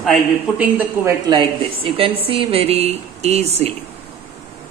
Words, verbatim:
I will be putting the cuvette like this. You can see very easily.